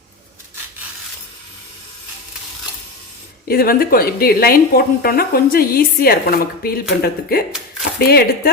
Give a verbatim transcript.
இது வந்து இப்படி லைன் போட்டுட்டோம்னா கொஞ்சம் ஈஸியாக இருக்கும் நமக்கு பீல் பண்ணுறதுக்கு. அப்படியே எடுத்து